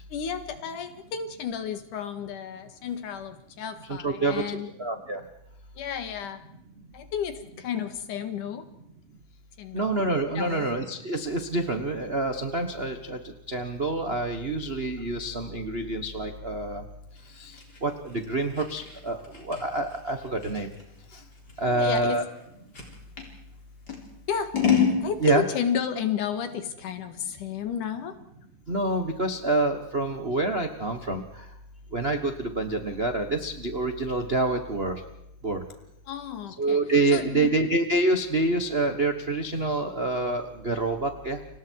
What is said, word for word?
Yeah, th- I I think chendol is from the central of Java, Central Java to and uh, yeah. yeah, yeah, I think it's kind of same, no? No, no, Chendol? no, no, no, no. No. It's it's it's different. Uh, sometimes uh, ch- ch- chendol, I usually use some ingredients like uh, what the green herbs. Uh, what, I, I I forgot the name. Yeah, yeah, it's Uh, yeah. I think yeah. chendol and dawet is kind of same now. No, because uh, from where I come from, when I go to the Banjarnegara, that's the original Dawet word. word. Oh, So okay. So they they, they, they, they use they use uh, their traditional uh, garobak, yeah.